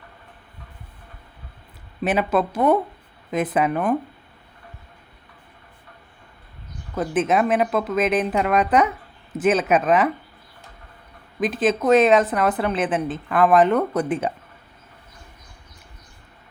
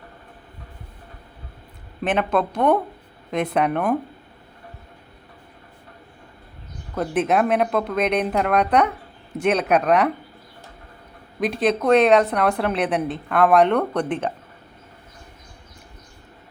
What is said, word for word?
మినపప్పు వేసాను. కొద్దిగా మినపప్పు వేడైన తర్వాత జీలకర్ర, వీటికి ఎక్కువ వేయాల్సిన అవసరం లేదండి. ఆవాలు కొద్దిగా,